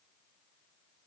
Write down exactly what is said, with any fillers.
(no speech)